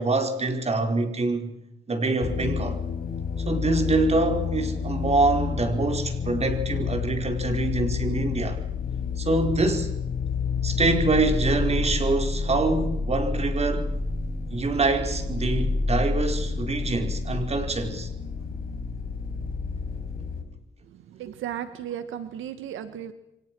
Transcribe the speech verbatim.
vast delta meeting the Bay of Bengal. So, this delta is among the most productive agriculture regions in India. So, this statewide journey shows how one river unites the diverse regions and cultures. Exactly, I completely agree.